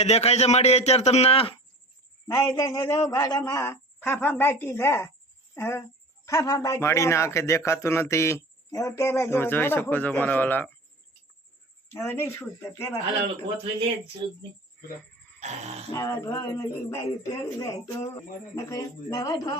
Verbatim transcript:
દેખાય છે મારી અત્યારે તમને ફાફા બાકી છે ફાફા બાકી મારી ના આંખે દેખાતું નથી તમે જોઈ શકો છો મારા વાલા હવે નહીં છૂટતો પેલા હાલો કોથળી લે નવા ધોવાનું બાઈ પેરી જાય તો નવા ધો